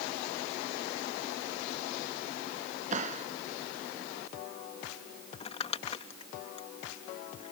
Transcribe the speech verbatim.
(no speech)